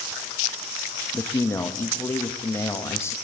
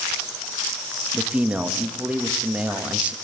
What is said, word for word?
the female equally with the male. I